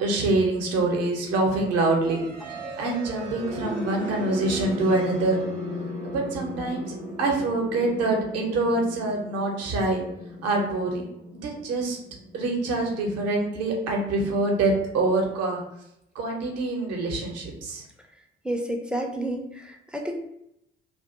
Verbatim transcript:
sharing stories, laughing loudly, and jumping from one conversation to another. But sometimes I forget that introverts are not shy or boring. They just recharge differently. I prefer depth over qua- quantity in relationships. Yes, exactly. I think